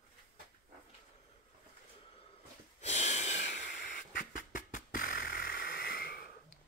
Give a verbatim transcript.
(no speech)